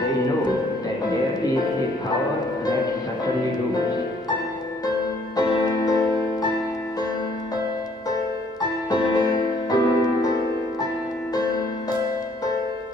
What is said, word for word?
They know that there is a power that certainly rules.